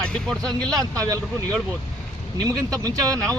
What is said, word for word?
ಅಡ್ಡಿಪಡಿಸೋಂಗಿಲ್ಲ ಅಂತ ನಾವೆಲ್ಲರಿಗೂ ಹೇಳ್ಬೋದು. ನಿಮಗಿಂತ ಮುಂಚೆ ನಾವು